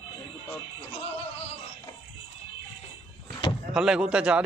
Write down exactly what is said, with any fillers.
हल्ले कुत्ते चार